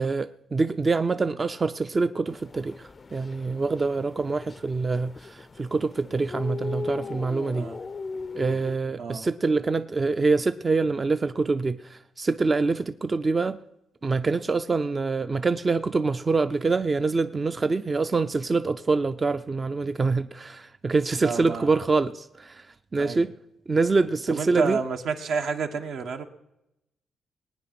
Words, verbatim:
آه، دي دي عامة أشهر سلسلة كتب في التاريخ، يعني واخدة رقم واحد في ال- في الكتب في التاريخ عامة، لو تعرف المعلومة دي. آه، اه. الست اللي كانت آه، هي ست هي اللي مؤلفة الكتب دي. الست اللي ألفت الكتب دي بقى ما كانتش أصلا آه، ما كانش ليها كتب مشهورة قبل كده، هي نزلت بالنسخة دي، هي أصلا سلسلة أطفال لو تعرف المعلومة دي كمان. ما كانتش لا سلسلة كبار ما. خالص. ماشي. ايوه. نزلت طب انت بالسلسلة دي. ما سمعتش اي حاجة تانية غير عرب؟